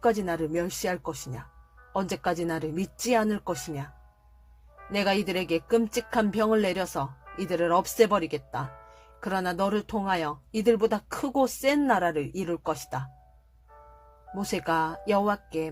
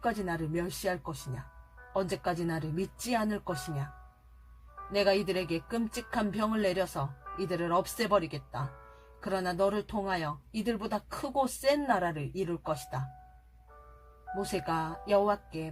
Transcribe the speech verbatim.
언제까지 나를 멸시할 것이냐? 언제까지 나를 믿지 않을 것이냐? 내가 이들에게 끔찍한 병을 내려서 이들을 없애버리겠다. 그러나 너를 통하여 이들보다 크고 센 나라를 이룰 것이다. 모세가 여호와께